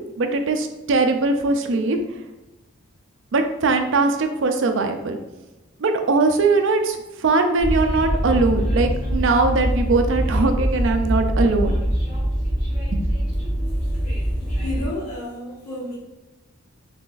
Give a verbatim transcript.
but it is terrible for sleep, but fantastic for survival. But also, you know, it's fun when you're not alone. Like now that we both are talking and I'm not alone. You know, uh, for me,